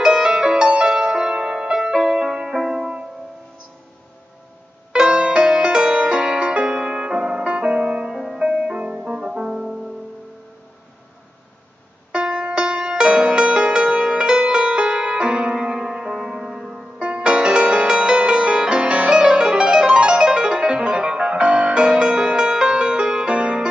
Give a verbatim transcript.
(no speech)